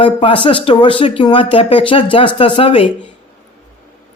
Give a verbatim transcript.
वय पासष्ट वर्ष किंवा त्यापेक्षा जास्त असावे.